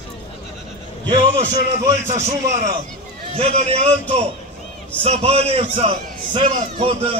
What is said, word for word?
je odošena dvojica šumara. Jedan je Anto sa Banjevca, sela kod